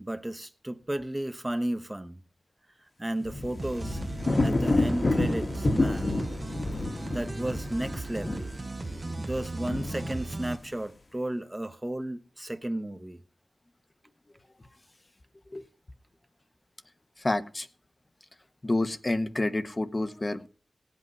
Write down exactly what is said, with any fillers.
but a stupidly funny one. And the photos at the end credits, man, that was next level. Those one second snapshot told a whole second movie. Facts. Those end credit photos were